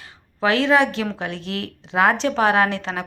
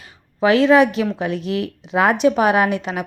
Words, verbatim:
వైరాగ్యము కలిగి రాజ్యభారాన్ని తన